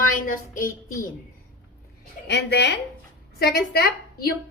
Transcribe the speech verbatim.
minus eighteen. And then, second step, yung